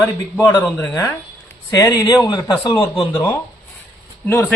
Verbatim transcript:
மாதிரி big border வந்துருங்க. சேரீலயே உங்களுக்கு டசல் ஒர்க் வந்துரும். இன்னொரு